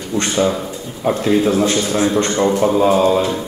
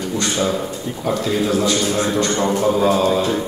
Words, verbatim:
Už tá aktivita z našej strany troška odpadla, ale